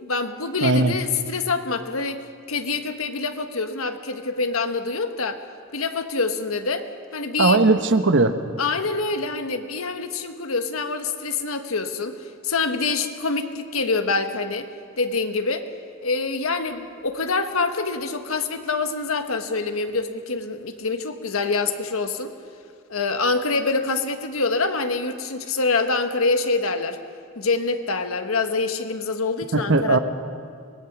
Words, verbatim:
Ben bu bile dedi Aynen. stres atmaktır. Hani kediye köpeğe bir laf atıyorsun. Abi kedi köpeğin de anladığı yok da bir laf atıyorsun dedi. Hani Ama bir iletişim kuruyor. aynen öyle hani bir hem iletişim kuruyorsun hem orada stresini atıyorsun. Sana bir değişik komiklik geliyor belki hani dediğin gibi. Ee, yani o kadar farklı ki dedi. İşte o kasvetli havasını zaten söylemiyor biliyorsun. Ülkemizin iklimi çok güzel yaz kış olsun. Ee, Ankara'ya böyle kasvetli diyorlar ama hani yurt dışına çıksalar herhalde Ankara'ya şey derler. Cennet derler. Biraz da yeşilliğimiz az olduğu için Ankara